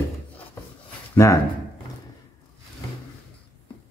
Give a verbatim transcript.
نعم